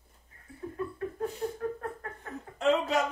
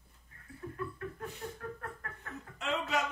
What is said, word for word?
Oh, but